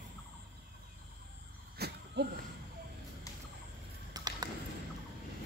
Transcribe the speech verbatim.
Oh boy.